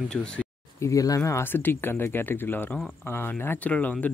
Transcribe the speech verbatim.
Juice இது எல்லாமே acetic அந்த கேட்டகரியில் வரும். நேச்சுரலில் வந்து